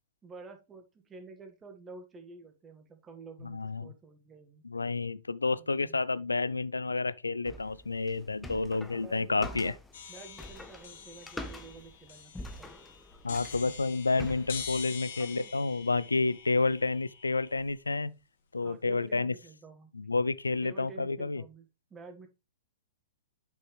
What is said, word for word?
बड़ा स्पोर्ट तो खेलने के लिए तो लोग चाहिए ही होते हैं, मतलब कम लोगों में तो हाँ, स्पोर्ट्स होगा ही नहीं। वही तो दोस्तों के साथ अब बैडमिंटन वगैरह खेल लेता हूँ, उसमें ये था, दो लोग मिलते हैं काफी है। बैडमिंटन बैडमिंटन का अगर खेला कि दो लोगों में खेला जा सकता है। हाँ तो बस वही बैडमिंटन कॉलेज में खेल लेता हूँ, बाकी टेबल टेनिस टेबल टेनिस है तो हाँ टेबल टेबल टेनिस भी टेनिस खेलता हूँ मैं। वो भी खेल लेता टेबल हूँ टेनिस कभी खेलता कभी। हूँ मैं। बैडमिंटन